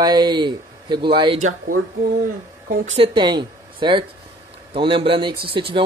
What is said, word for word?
vai regular aí de acordo com, com o que você tem, certo? Então lembrando aí que se você tiver